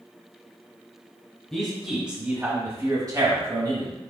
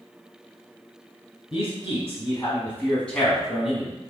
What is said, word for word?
These geeks need having the fear of terror thrown into them.